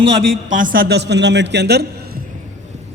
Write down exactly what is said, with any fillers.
अभी पाँच सात दस पंद्रह मिनट के अंदर